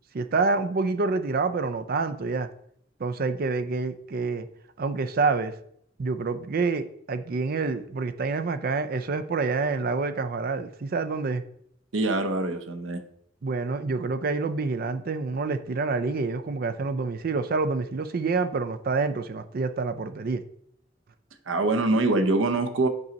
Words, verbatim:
Sí está un poquito retirado, pero no tanto ya. Entonces hay que ver que, que aunque sabes, yo creo que aquí en el, porque está en el Macao, eso es por allá en el lago de Cajaral. ¿Sí sabes dónde es? Sí, claro, claro, yo sé dónde es. Bueno, yo creo que ahí los vigilantes, uno les tira la liga y ellos como que hacen los domicilios. O sea, los domicilios sí llegan, pero no está adentro, sino hasta ya está la portería. Ah, bueno, no, igual yo conozco.